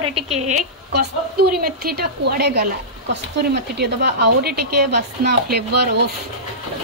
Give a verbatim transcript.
टिके कस्तूरी मेथीटा कुआड़े गला कस्तूरी मेथी टे दबा आउरी टिके बास्ना फ्लेवर ओफ